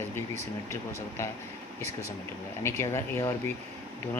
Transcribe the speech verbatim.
degree symmetric हो सकता है, इसको सिमेट्रिक हो, यानी कि अगर ए और बी दोनों